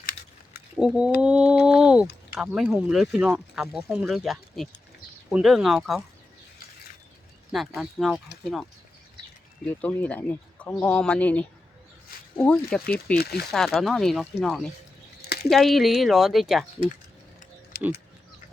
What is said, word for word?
โอ้โหกำไม่หุ่มเลยพี่น้องกำบ่หุ่มเลยจ้ะนี่คุณเด้อเงาเขานั่นนั่นเงาเขาพี่น้องอยู่ตรงนี้แหละนี่เขางอมานี่นี่อุ้ยจะกี่ปีกี่ชาติแล้วเนาะนี่เนาะพี่น้องนี่ใหญ่หลีหรอด้วยจ้ะนี่